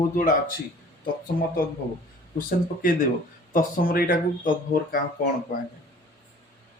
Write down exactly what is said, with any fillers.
ବହୁତ ଗୁଡ଼ା ଅଛି ତତ୍ସମ ତଦ୍ଭବ କ୍ୱେଶ୍ଚନ୍ ପକେଇଦେବ ତତ୍ସମରେ ଏଇଟାକୁ ତଦ୍ଭବର କାହା କ'ଣ କୁହାଯାଏ